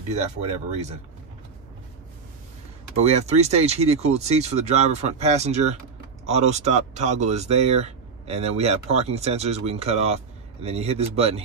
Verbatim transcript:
do that for whatever reason. But we have three-stage heated cooled seats for the driver, front passenger. Auto stop toggle is there. And then we have parking sensors we can cut off. And then you hit this button